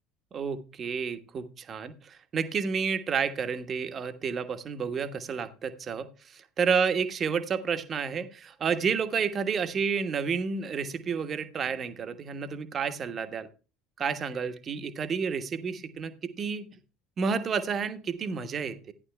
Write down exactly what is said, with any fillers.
Okay. खूप छान. नक्कीच मी ट्राय करेन ते अ, तेलापासून बघूया कसं लागतात चव. तर अ, एक शेवटचा प्रश्न आहे. अ, जे लोकं एखादी अशी नवीन रेसिपी वगैरे ट्राय नाही करत, ह्यांना तुम्ही काय सल्ला द्याल? काय सांगाल, की एखादी रेसिपी शिकणं किती महत्त्वाचं आहे आणि किती मजा येते?